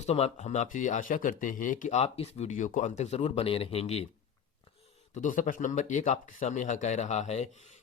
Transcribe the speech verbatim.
दोस्तों हम आपसे ये आशा करते हैं कि आप इस वीडियो को अंत तक जरूर बने रहेंगे। तो दोस्तों प्रश्न नंबर एक आपके सामने यहाँ कह रहा है